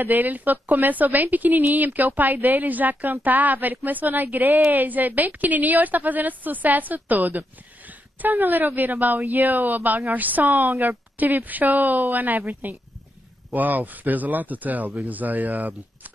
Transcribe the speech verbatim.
dele, ele falou que começou bem pequenininho, porque o pai dele já cantava, ele começou na igreja, bem pequenininho, hoje está fazendo esse sucesso todo. Tell me a little bit about you, about your song, your T V show and everything. Well, there's a lot to tell because I um,